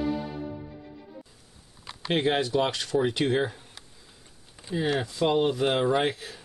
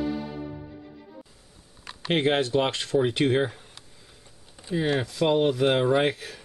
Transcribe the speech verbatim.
Hey guys, Glockster forty-two here. You're going to follow the Reich